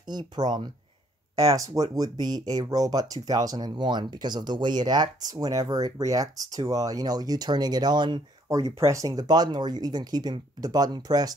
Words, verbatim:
EEPROM as what would be a Robot two thousand one because of the way it acts whenever it reacts to, uh, you know, you turning it on, or you pressing the button, or you even keeping the button pressed